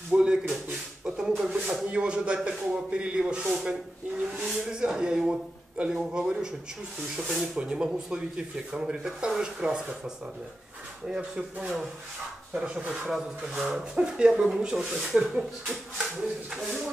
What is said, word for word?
более крепкую. Потому как бы от нее ожидать такого перелива шелка и, не, и нельзя. Я его Олегу говорю, что чувствую что-то не то, не могу словить эффект. Он говорит, так там же краска фасадная. И я все понял. Хорошо, хоть сразу сказала. Я бы мучился.